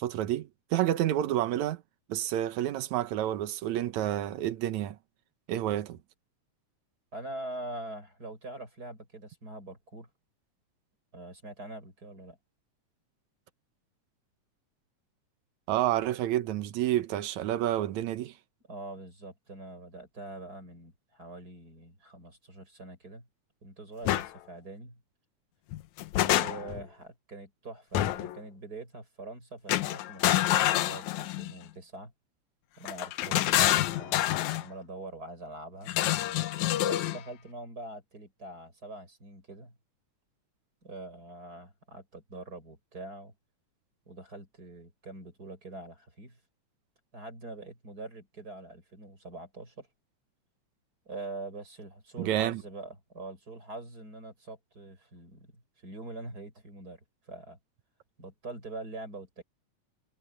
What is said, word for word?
الفترة دي في حاجة تاني برضو بعملها، بس خليني اسمعك الاول. بس قول لي انت، ايه الدنيا، ايه هواياتك؟ انا لو تعرف لعبة كده اسمها باركور. آه، سمعت عنها قبل كده ولا لا؟ اه عارفها جدا، مش دي بتاع الشقلبة والدنيا دي؟ اه بالظبط، انا بدأتها بقى من حوالي خمستاشر سنة كده. كنت صغير لسه في اعدادي، وكانت تحفة يعني. كانت بدايتها في فرنسا في ألفين وتسعة. انا عرفتها عمال ادور وعايز العبها. دخلت معاهم بقى، قعدت لي بتاع سبع سنين كده. آه، قعدت اتدرب وبتاع، ودخلت كام بطولة كده على خفيف، لحد ما بقيت مدرب كده على ألفين وسبعتاشر. آه بس لسوء جامد. الحظ بقى، اه لسوء الحظ ان انا اتصبت في ال... في اليوم اللي انا بقيت فيه مدرب، فبطلت بقى اللعبة والتك.